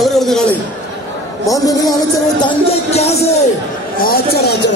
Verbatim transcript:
அவர்களது காலை மாண்புமிகு அமைச்சர்கள் தங்கை காசு ஆச்சர் ஆச்சர்